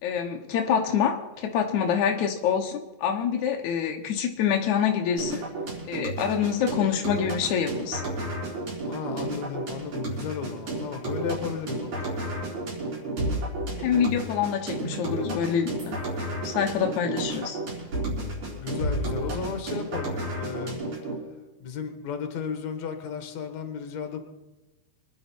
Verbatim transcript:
Eee, kep atma. Kep atmada herkes olsun ama bir de eee, küçük bir mekana gidilsin. Eee, aranızda konuşma gibi bir şey yapılsın. Ha, anladım anladım. Güzel oldu. Tamam, öyle yapabiliriz. Hem video falan da çekmiş oluruz böylelikle. Sayfada paylaşırız. Güzel güzel. O zaman şey yapalım. Ee, bizim radyo televizyoncu arkadaşlardan bir ricada